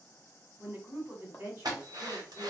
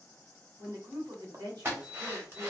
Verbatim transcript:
When the group of adventurers killed